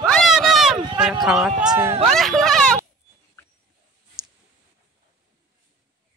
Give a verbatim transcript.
খাওয়াচ্ছে।